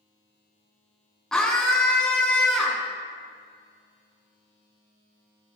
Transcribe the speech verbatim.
(no speech)